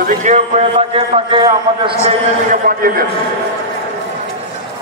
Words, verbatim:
যদি কেউ পেয়ে থাকে তাকে আমাদের স্টেজের দিকে পাঠিয়ে দেন।